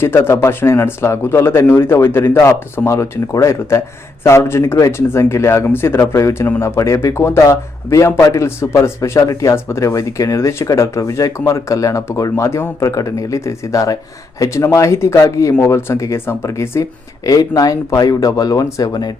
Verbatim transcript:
ಉಚಿತ ತಪಾಸಣೆ ನಡೆಸಲಾಗುವುದು. ಅಲ್ಲದೆ ನುರಿತ ವೈದ್ಯರಿಂದ ಆಪ್ತ ಸಮಾಲೋಚನೆ ಕೂಡ ಇರುತ್ತೆ. ಸಾರ್ವಜನಿಕರು ಹೆಚ್ಚಿನ ಸಂಖ್ಯೆಯಲ್ಲಿ ಆಗಮಿಸಿ ಇದರ ಪ್ರಯೋಜನವನ್ನು ಪಡೆಯಬೇಕು ಅಂತ B M Patil super speciality ಆಸ್ಪತ್ರೆ ವೈದ್ಯಕೀಯ ನಿರ್ದೇಶಕ ಡಾಕ್ಟರ್ ವಿಜಯ್ ಕುಮಾರ್ ಕಲ್ಯಾಣಪ್ಪಗೋಳ್ ಮಾಧ್ಯಮ ಪ್ರಕಟಣೆಯಲ್ಲಿ ತಿಳಿಸಿದ್ದಾರೆ. ಹೆಚ್ಚಿನ ಮಾಹಿತಿಗಾಗಿ ಈ ಮೊಬೈಲ್ ಸಂಖ್ಯೆಗೆ ಸಂಪರ್ಕಿಸಿ eight nine five double one seven eight